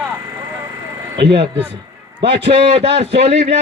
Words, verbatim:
Ayak disi. Macho dar solim ya.